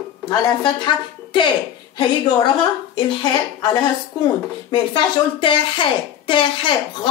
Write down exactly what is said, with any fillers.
عليها فتحه تاء، هيجي وراها الحاء عليها سكون، ما ينفعش اقول تاحاء تاحاء